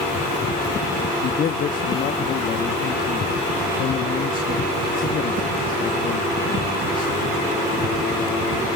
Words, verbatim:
He did this remarkable letter from the United States.